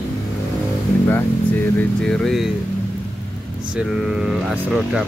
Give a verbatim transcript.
Ini Mbah ciri-ciri sil Asroda